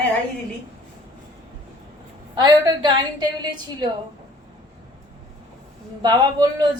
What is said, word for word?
হারিয়ে দিলি। আর ওটা ডাইনিং টেবিলে ছিল, বাবা বললো